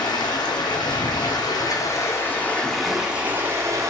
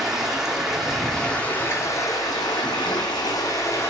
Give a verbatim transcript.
(no speech)